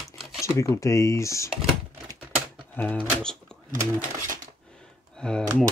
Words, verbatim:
typical D's, uh, what else have I got in there? Uh, more